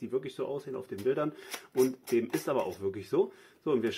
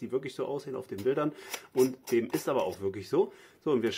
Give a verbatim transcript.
die wirklich so aussehen auf den Bildern. Und dem ist aber auch wirklich so. So, und wir